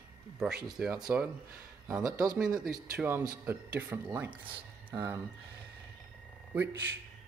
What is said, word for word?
brushes the outside. Uh, that does mean that these two arms are different lengths, um, which